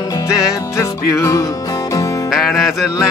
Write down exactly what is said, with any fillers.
dispute, and as it lands